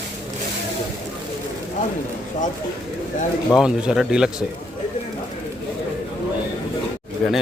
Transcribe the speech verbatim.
బాగుంది చూసారా, డీలక్స్.